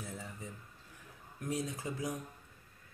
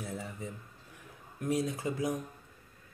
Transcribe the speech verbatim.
I love him. Me in a club long.